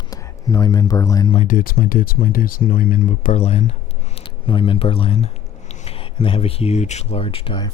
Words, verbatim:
Neumann Berlin, my dudes, my dudes, my dudes, Neumann Berlin, Neumann Berlin. And they have a huge, large diaphragm.